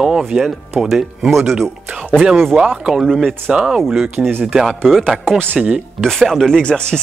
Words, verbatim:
viennent pour des maux de dos. On vient me voir quand le médecin ou le kinésithérapeute a conseillé de faire de l'exercice